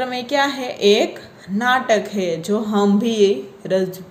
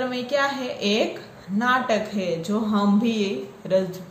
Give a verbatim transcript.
में क्या है, एक नाटक है जो हम भी रज